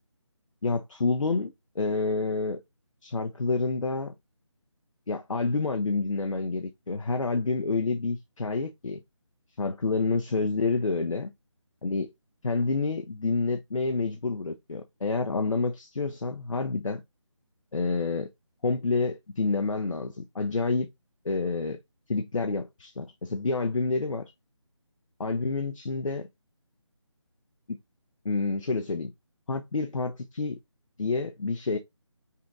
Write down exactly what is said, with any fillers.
Ya Tool'un eee, şarkılarında ya albüm albüm dinlemen gerekiyor. Her albüm öyle bir hikaye ki şarkılarının sözleri de öyle. Hani kendini dinletmeye mecbur bırakıyor. Eğer anlamak istiyorsan harbiden eee, komple dinlemen lazım. Acayip eee trikler yapmışlar. Mesela bir albümleri var. Albümün içinde hmm, şöyle söyleyeyim. Part bir, Part iki diye bir şey.